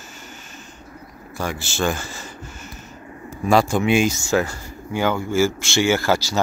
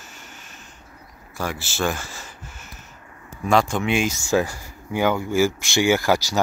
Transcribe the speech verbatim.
Także na to miejsce miał przyjechać